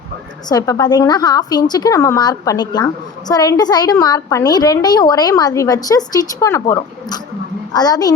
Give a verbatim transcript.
So இப்போ பார்த்தீங்கன்னா half இன்ச்சுக்கு நம்ம மார்க் பண்ணிக்கலாம். ஸோ ரெண்டு சைடும் மார்க் பண்ணி ரெண்டையும் ஒரே மாதிரி வச்சு ஸ்டிச் பண்ண போகிறோம். அதாவது